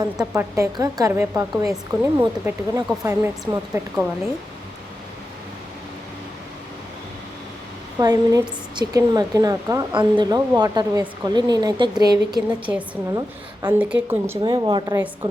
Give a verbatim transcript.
అంతా పట్టాక కరివేపాకు వేసుకుని మూత పెట్టుకుని ఒక ఫైవ్ మినిట్స్ మూత పెట్టుకోవాలి. ఫైవ్ మినిట్స్ చికెన్ మగ్గినాక అందులో వాటర్ వేసుకోవాలి. నేనైతే గ్రేవీ కింద చేస్తున్నాను, అందుకే కొంచెమే వాటర్ వేసుకున్నాను.